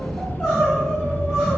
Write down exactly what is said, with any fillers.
(no speech)